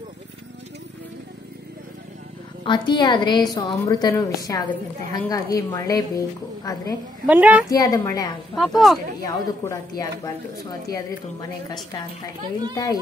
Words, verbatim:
ಅತಿಯಾದರೆ so ಅಮೃತನೂ ವಿಷ ಆಗುತ್ತಂತೆ. ಹಾಗಾಗಿ ಮಳೆ ಬೇಕು, ಆದರೆ ಅತಿಯಾದ ಮಳೆ ಆಗಬಾರ್ದು, ಯಾವುದು ಕೂಡ ಅತಿ ಆಗಬಾರ್ದು. ಸೊ ಅತಿಯಾದರೆ ತುಂಬಾನೇ ಕಷ್ಟ ಅಂತ ಹೇಳ್ತಾ